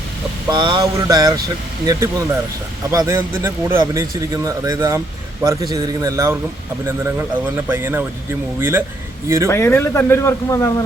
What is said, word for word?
അപ്പോൾ ആ ഒരു ഡയറക്ഷൻ ഞെട്ടിപ്പോകുന്ന ഡയറക്ഷനാണ്. അപ്പോൾ അദ്ദേഹത്തിൻ്റെ കൂടെ അഭിനയിച്ചിരിക്കുന്ന, അതായത് ആ വർക്ക് ചെയ്തിരിക്കുന്ന എല്ലാവർക്കും അഭിനന്ദനങ്ങൾ. അതുപോലെ തന്നെ പയ്യന ഒ ടി ടി മൂവിയിൽ ഈ ഒരു പയ്യനയിൽ തന്നെ ഒരു വർക്കും വന്നാണ്.